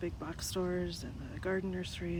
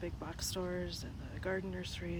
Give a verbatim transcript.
big box stores and the garden nursery.